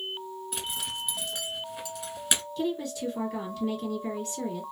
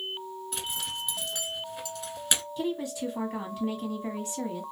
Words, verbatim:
Kitty was too far gone to make any very serious